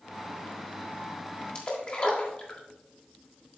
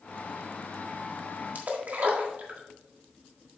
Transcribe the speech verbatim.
(no speech)